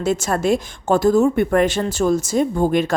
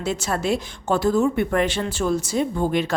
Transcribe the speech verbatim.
আমাদের ছাদে কতদূর প্রিপারেশন চলছে ভোগের